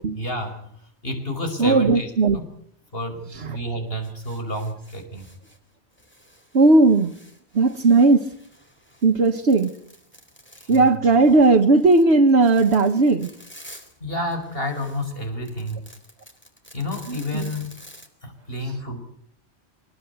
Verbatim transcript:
Yeah, it took us Oh, seven days, that's you nice. know, for we had done so long trekking. Oh, that's nice. Interesting. We have tried uh, everything in uh, Darjeeling. Yeah, I've tried almost everything. You know, even playing foot,